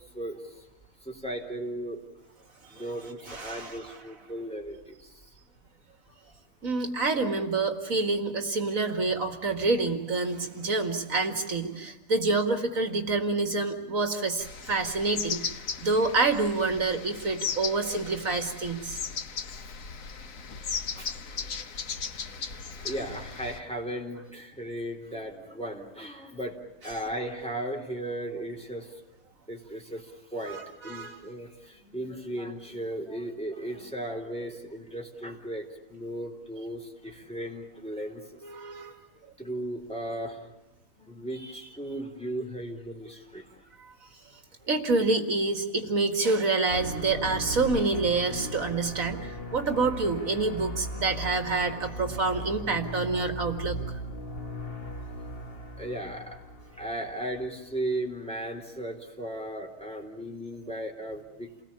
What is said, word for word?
so, societal norms and historical narratives. Mm, I remember feeling a similar way after reading Guns, Germs, and Steel. The geographical determinism was fas- fascinating, though I do wonder if it oversimplifies things. Yeah, I haven't read that one, but I have heard it's just it's, it's just quite in, uh, influential. I- I- It's always interesting to explore those different lenses through uh, which to view human history. It really is. It makes you realize there are so many layers to understand. What about you? Any books that have had a profound impact on your outlook? Yeah, I, I'd say Man's Search for uh, Meaning by uh, Vic